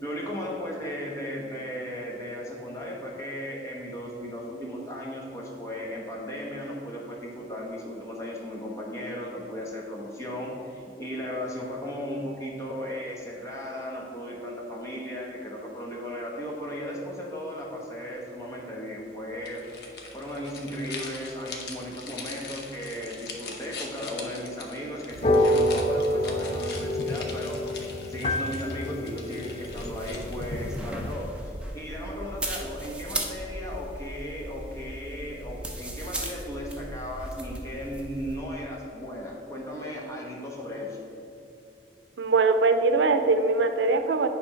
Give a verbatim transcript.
Lo único malo pues de, de, de, de la secundaria fue que en dos, mis dos últimos años pues fue en pandemia, no pude pues disfrutar mis últimos años con mis compañeros, no pude hacer promoción y la graduación fue como un poquito eh, cerrada, no pude ir tanta familia, que creo que fue lo único negativo, pero ya después de todo la pasé sumamente bien, fue, fueron años increíbles, años bonitos momentos que disfruté con cada uno de mis amigos, que se hicieron todas las personas de la universidad, pero siguen siendo mis amigos y yo sigo estando ahí pues para todo. Y déjame preguntarte algo, ¿en qué materia o qué, o qué, o en qué materia tú destacabas y qué no eras buena? Cuéntame algo sobre eso. Bueno, pues yo te voy a decir, mi materia favorita